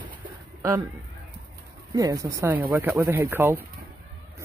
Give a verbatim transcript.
Um, yeah, as I was saying, I woke up with a head cold.